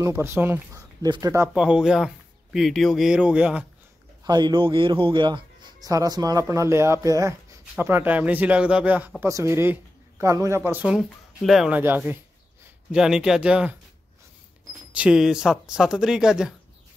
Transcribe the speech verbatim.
ਨੂੰ परसों ਨੂੰ लिफ्ट टापा हो गया, पीटीओ गेयर हो गया, हाई लो गेयर हो गया, सारा समान अपना लिया पिया। अपना टाइम नहीं सी लगता पिया। आप सवेरे कल नूं जां परसों नूं लै आउणा जाके, जानी कि अज छे सत्त सत्त तरीक अज